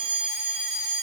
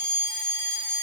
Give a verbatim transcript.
(no speech)